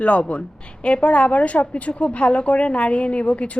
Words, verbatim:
লবণ। এরপর আবারও সব কিছু খুব ভালো করে নাড়িয়ে নেব কিছু